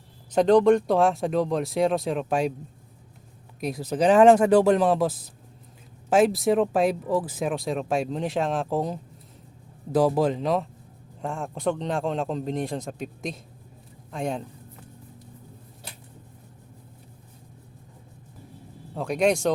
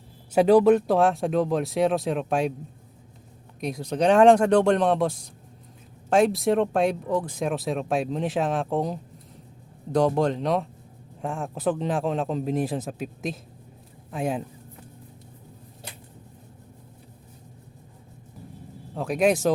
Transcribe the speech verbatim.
Sa double to ha, sa double zero zero five. Okay, so sa ganahan lang sa double mga boss. five zero five og zero zero five. Muna siya nga akong double, no? Sa kusog na ako na combination sa fifty. Ayan. Okay guys, so